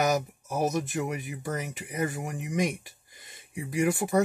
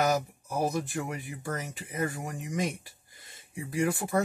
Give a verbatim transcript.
All the joy you bring to everyone you meet. Your beautiful person.